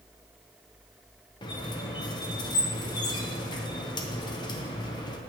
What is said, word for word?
(no speech)